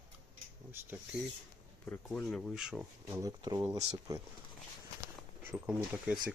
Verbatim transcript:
Ось такий прикольний вийшов електровелосипед. Що кому таке цікаво.